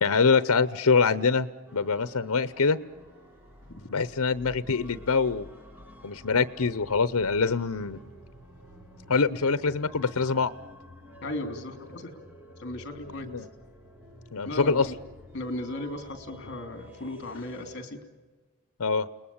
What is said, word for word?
يعني عايز اقول لك ساعات في الشغل عندنا ببقى مثلا واقف كده، بحس ان انا دماغي تقلت بقى و... ومش مركز وخلاص بقى لازم، هقول لك مش هقول لك لازم اكل، بس لازم اقعد. ايوه بالظبط، عشان مش واكل كويس. يعني مش لا واكل اصلا. انا بالنسبه لي بصحى الصبح فول وطعميه اساسي. اه